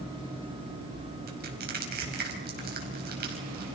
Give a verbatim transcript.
(no speech)